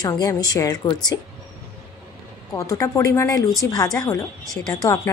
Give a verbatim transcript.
সঙ্গে আমি শেয়ার করছি। কতটা পরিমাণে লুচি ভাজা হলো সেটা তো আপনারা